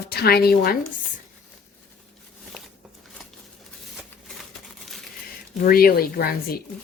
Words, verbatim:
tiny ones. Really grungy,